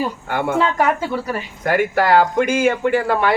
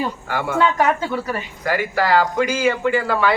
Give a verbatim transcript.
நான் காத்து கொடுக்குறேன். சரி தாய், அப்படி எப்படி அந்த